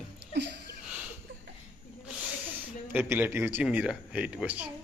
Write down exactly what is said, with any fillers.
ए पिलाटी होची मीरा हेट बस